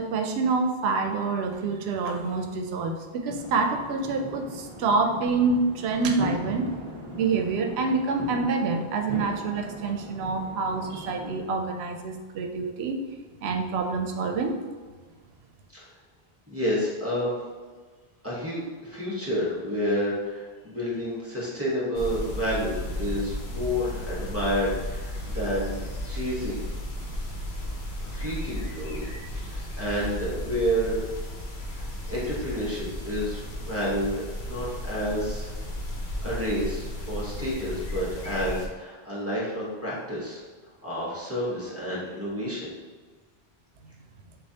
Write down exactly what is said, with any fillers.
the question of fad or future almost dissolves because startup culture would stop being trend driven behavior and become embedded as a natural extension of how society organizes creativity and problem solving. Yes, a, a hu- future where building sustainable value is more admired than chasing fleeting growth, and where entrepreneurship is valued not as a race for status but as a lifelong practice of service and innovation.